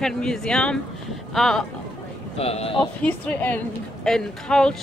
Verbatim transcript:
Museum uh, uh, of History and, and Culture.